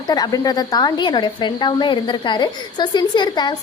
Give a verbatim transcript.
அப்படின்றத தாண்டி என்னுடைய ஃப்ரெண்டாவுமே இருந்திருக்காரு. So sincere thanks